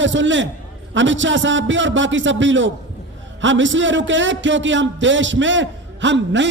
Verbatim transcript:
सुन लें, अमित शाह साहब भी और बाकी सब भी लोग, हम इसलिए रुके हैं क्योंकि हम देश में हम नहीं